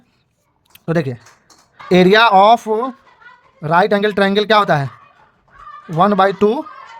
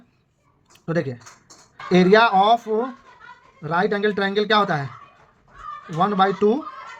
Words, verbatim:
तो देखिए area of right angle triangle क्या होता है, वन बाई टू